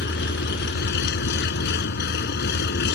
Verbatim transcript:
(no speech)